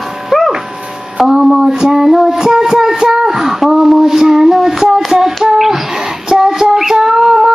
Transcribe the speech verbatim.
おもちゃのチャチャチャ、おもちゃのチャチャチャ、チャチャチャ。